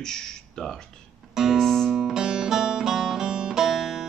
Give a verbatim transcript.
üç, dört. Es.